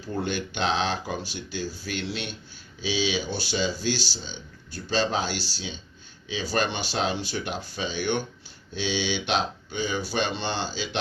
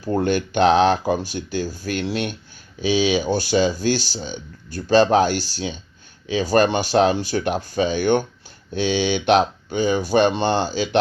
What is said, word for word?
pour l'État comme si c'était venu et au service du peuple haïtien. Et vraiment ça, monsieur t'a fait yo, et t'a vraiment